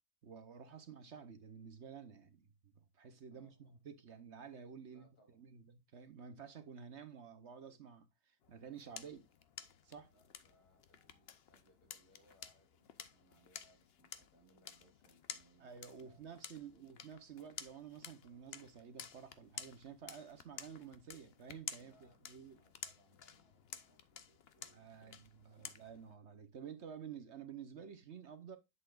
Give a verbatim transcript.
و- واروح اسمع شعبي. ده بالنسبه لي انا يعني بحس ان ده مش اه. منطقي، يعني العقل هيقول لي ايه اللي لا انت طبعا. بتعمله ده؟ فاهم؟ ما ينفعش اكون هنام واقعد اسمع اغاني شعبيه، صح؟ لا ده حاجة كده اللي هو عادي تنام عليها بس مش هتعمل لك دوشة وتنين ايوه. ولا وفي نفس ال... وفي نفس الوقت لو انا مثلا في مناسبه سعيده، في فرح ولا حاجه، مش هينفع اسمع اغاني رومانسيه. فاهم؟ فهي لا بتبقى ايه. طبعا اسمع رومانسي. ايوه، الله ينور عليك. طب انت بقى بالنسبه، انا بالنسبه لي شيرين افضل.